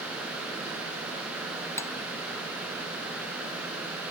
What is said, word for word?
(no speech)